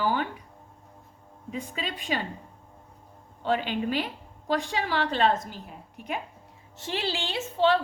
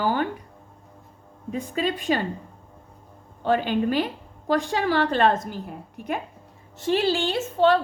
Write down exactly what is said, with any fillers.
beyond description और and में question mark लाजमी है, ठीक है। She leaves for